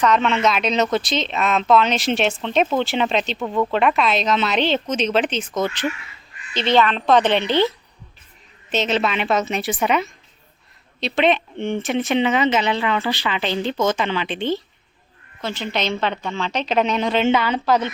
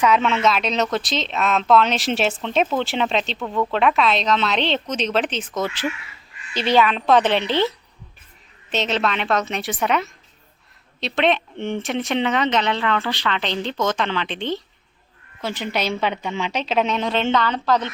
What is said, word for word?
Sir మనం గార్డెన్లోకి వచ్చి pollination చేసుకుంటే పూచిన ప్రతి పువ్వు కూడా కాయగా మారి ఎక్కువ దిగుబడి తీసుకోవచ్చు. ఇవి ఆనపాదులండి, తీగలు బాగానే పాకుతున్నాయి చూసారా. ఇప్పుడే చిన్న చిన్నగా గెలలు రావడం స్టార్ట్ అయింది, పోత అనమాట. ఇది కొంచెం టైం పడుతుంది అనమాట. ఇక్కడ నేను రెండు ఆనపాదులు